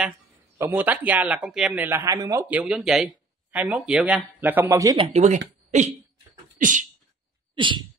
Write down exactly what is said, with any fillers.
Còn mua tách ra là con kem này là hai mươi mốt triệu cho anh chị, hai mươi mốt triệu nha, là không bao ship nha. Đi bước kia đi.